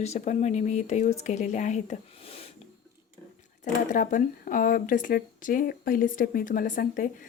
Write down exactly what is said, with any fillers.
असे पण मणी मी इथं यूज केलेले आहेत. चला तर आपण ब्रेसलेटची पहिली स्टेप मी तुम्हाला सांगते.